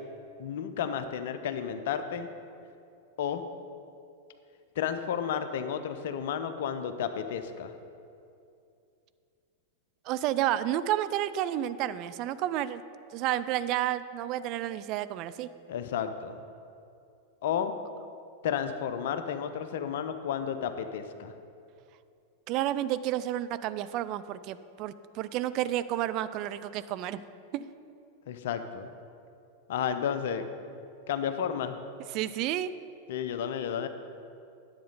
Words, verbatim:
nunca más tener que alimentarte, o transformarte en otro ser humano cuando te apetezca. O sea, ya va, nunca más tener que alimentarme, o sea, no comer, o sea, en plan, ya no voy a tener la necesidad de comer así. Exacto. O transformarte en otro ser humano cuando te apetezca. Claramente quiero ser una cambiaformas porque ¿por, ¿por qué no querría comer más con lo rico que es comer? Exacto. Ah, entonces, ¿cambiaformas? Sí, sí. Sí, yo también, yo también.